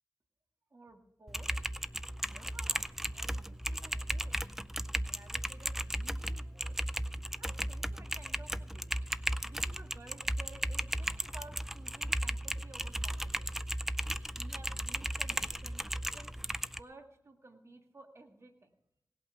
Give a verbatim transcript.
Or both? Yeah, or fifty fifty. And I would say that usually both. Not simple kind of a way. Being a girl there isn't about choosing empathy over competition. We have been conditioned since birth to compete for everything.